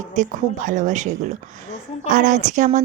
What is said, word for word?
দেখতে খুব ভালোবাসে এগুলো। আর আজকে আমাদের